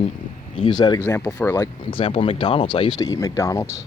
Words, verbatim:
Use that example for, like, example, McDonald's. I used to eat McDonald's.